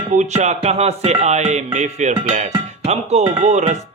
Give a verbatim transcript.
पूछा कहाँ से आए मेफेयर फ्लैट्स, हमको वो रास्ता